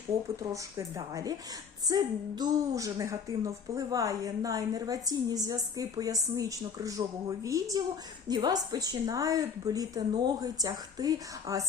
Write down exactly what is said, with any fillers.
попу трошки далі. Це дуже негативно впливає на іннерваційні зв'язки пояснично-крижового відділу, і вас починають боліти ноги, тягти,